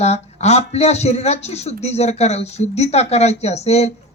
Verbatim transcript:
आपल्या शरीराची शुद्धी जर करा शुद्धीता करायची असेल